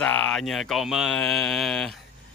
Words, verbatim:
Rasanya kau me...